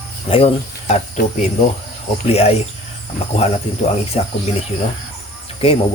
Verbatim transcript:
Ngayon at two p m bro, hopefully ay makuha natin to ang exact combination, no? Okay,